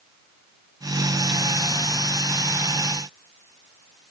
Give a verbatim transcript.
(no speech)